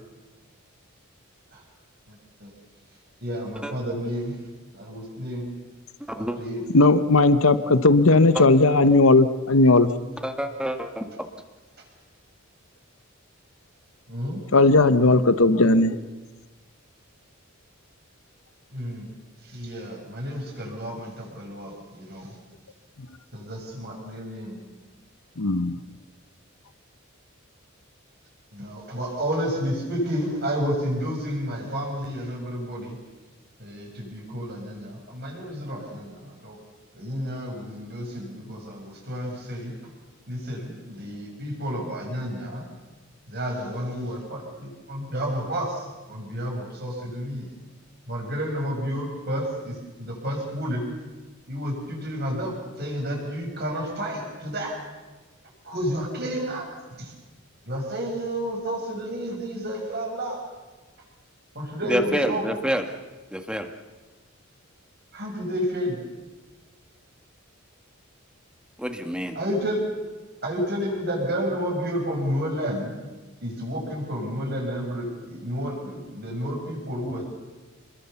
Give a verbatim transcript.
Yeah, my father name, I was named. No, mein tap katuk jane cholja annual annual. Cholja annual katuk jane. Yeah, my name is Kalua, mein tap Kalua, you know. That's my real name. Mm. You know, but honestly speaking, I was inducing my family and everybody uh, to be called Anyanya. My name is not Anyanya. No, Anyanya was inducing because I was trying to say, listen, the people of Anyanya, they are the ones who are on behalf of us, on behalf of South Sudanese. Margaret Namabio first is the first bullet. He was putting us up, saying that you cannot fight to that because you are killing us. You are saying, oh, South Sudanese, these and blah blah. They failed, they failed, they failed. How do they fail? What do you mean? Are you, tell, are you telling me that Grandma Bill from New Orleans is walking from New Orleans, the North people who are